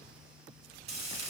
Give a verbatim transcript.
(no speech)